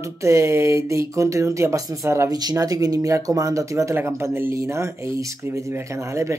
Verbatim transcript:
tutti dei contenuti abbastanza ravvicinati, quindi mi raccomando attivate la campanellina e iscrivetevi al canale.